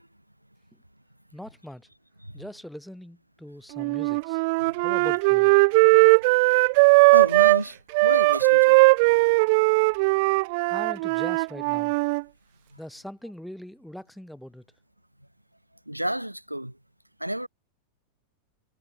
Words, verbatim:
Not much, just listening to some music. How about you? I'm into jazz right now. There's something really relaxing about it.